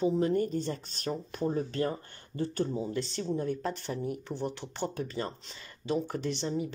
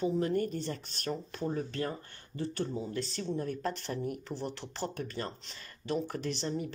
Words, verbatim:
pour mener des actions pour le bien de tout le monde. Et si vous n'avez pas de famille, pour votre propre bien. Donc des amis